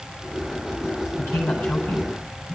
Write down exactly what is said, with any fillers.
The keynote showcase